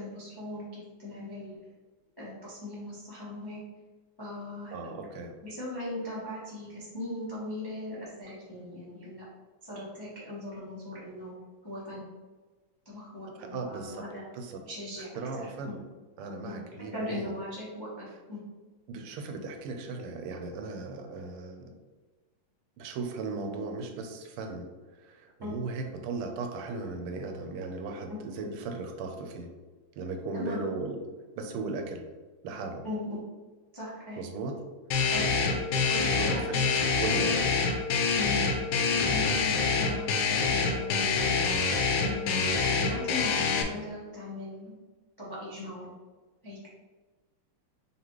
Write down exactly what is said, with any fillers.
الأصفر، كيف تنعمل آآ تصميم للصحن وهيك، آه، أوكي. فبسبب هاي متابعتي لسنين طويلة أثّرت فيني، يعني هلأ صرت هيك أنظر للمنظور إنه هو فن، الطبخ هو فن، آه بالضبط، فهذا بالضبط. بيشجّع أكتر. اختراعه إمم، فن، أنا معك أكتر من إنه مية بالمية. واجب هو فن. إمم، ب شوفي بدي أحكي لِك شغلة، يعني أنا آآ باشوف هالموضوع مش بس فن، إمم، وهو هيك بيطلّع طاقة حلوة من البني آدم، يعني الواحد إمم، زي بيفرّغ طاقته فيه، لمّا يكون تمامًا. بينه وال بس هو الأكل لحاله، إمم، إمم، صح، إيه، مضبوط؟ إيه، وال ف قولي لي. سمعت إنه كندا بتعمل طبق يجمعهم، هيك.